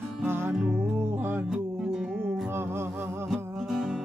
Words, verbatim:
Anu anu